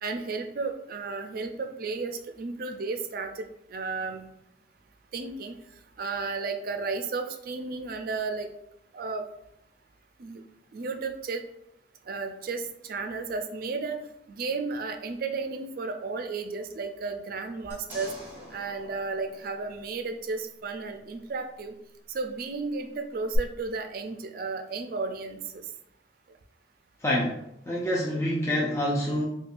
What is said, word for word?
and help uh, help players to improve their strategy. Um, thinking uh, like a rise of streaming and uh, like uh, You- YouTube chess, uh, chess channels has made a game uh, entertaining for all ages, like uh, grandmasters, and uh, like have uh, made a chess fun and interactive. So being it closer to the young, uh, young audiences. Fine. I guess we can also